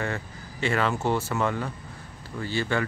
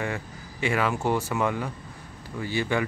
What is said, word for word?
इहराम को संभालना। तो ये बेल्ट